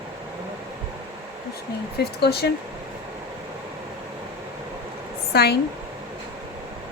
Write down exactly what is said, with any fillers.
कुछ नहीं। Fifth question, sign